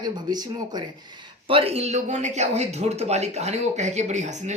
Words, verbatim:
भविष्य में करे। पर इन लोगों ने क्या वही धूर्त वाली कहानी वो कह के बड़ी हंसने